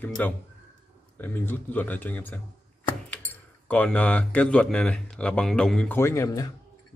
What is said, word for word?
kim đồng. Để mình rút ruột ra cho anh em xem. Còn uh, cái ruột này này là bằng đồng nguyên khối anh em nhé.